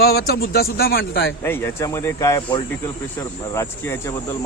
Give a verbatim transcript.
बाबतचा मुद्दा सुद्धा मांडताय. नाही, याच्यामध्ये काय पॉलिटिकल प्रेशर, राजकीय याच्याबद्दल